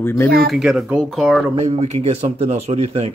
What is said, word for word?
We maybe yeah. we can get a gold card, or maybe we can get something else. What do you think?